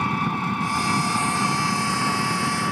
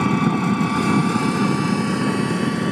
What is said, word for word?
(no speech)